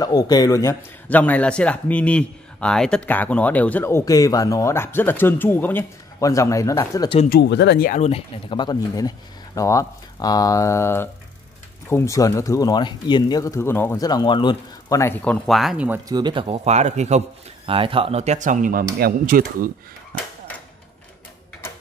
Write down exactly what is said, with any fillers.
là ok luôn nhé. Dòng này là xe đạp mini. Đấy, tất cả của nó đều rất là ok và nó đạp rất là trơn tru các bác nhé. Con dòng này nó đạp rất là trơn tru và rất là nhẹ luôn này. Này các bác con nhìn thấy này. Đó. À, khung sườn các thứ của nó này, yên nghĩa các thứ của nó còn rất là ngon luôn. Con này thì còn khóa nhưng mà chưa biết là có khóa được hay không. Đấy, thợ nó test xong nhưng mà em cũng chưa thử.